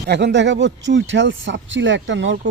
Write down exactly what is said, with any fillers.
এখন দেখাবো চুইঠাল সাপচিলা একটা নর